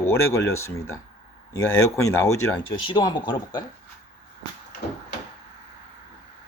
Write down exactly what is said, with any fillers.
오래 걸렸습니다. 이거 에어컨이 나오질 않죠. 시동 한번 걸어볼까요?